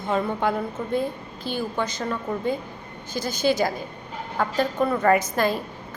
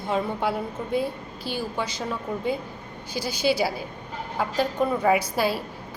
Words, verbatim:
ধর্ম পালন করবে, কি উপাসনা করবে সেটা সে জানে। আপনার কোনো রাইটস নাই